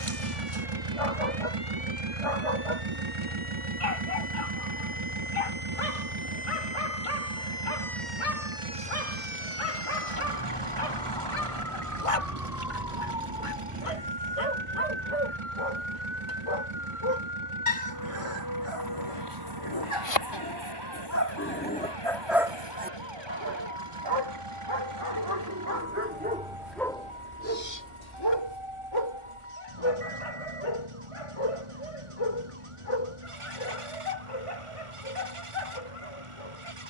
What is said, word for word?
(no speech)